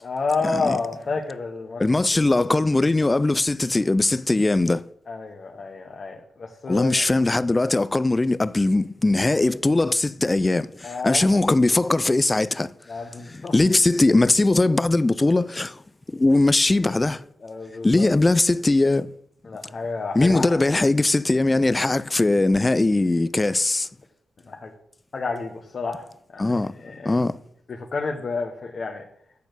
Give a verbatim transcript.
اه فاكر الماتش الماتش ده. اللي اقال مورينيو قبله بست بست ايام ده. ايوه ايوه ايوه بس والله مش فاهم لحد دلوقتي اقال مورينيو قبل نهائي بطولة بست ايام. انا مش فاهم هو كان بيفكر في ايه ساعتها. آه ليه بالظبط. بست ايام؟ ما تسيبه طيب بعد البطولة ومشيه بعدها. آه ليه بالظبط. قبلها بست ايام؟ لا حاجة مين حاجة مدرب هيلحق يجي في ست ايام يعني يلحقك في نهائي كاس؟ حاجة حاجة عجيبة الصراحة اه يعني. اه بيفكرني ب في- يعني